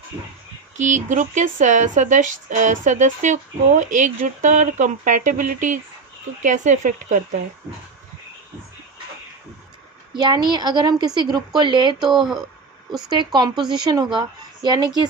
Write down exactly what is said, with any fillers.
कि ग्रुप के सदस्य सदस्यों को एकजुटता और कंपैटिबिलिटी को कैसे इफ़ेक्ट करता है। यानी अगर हम किसी ग्रुप को ले तो उसका एक कॉम्पोजिशन होगा, यानी कि